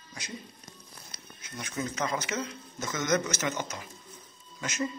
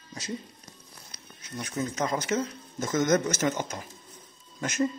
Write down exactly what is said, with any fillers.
ماشي عشان النشكور بتاعه خلاص كده. ده كده ده بقسم متقطع ماشي.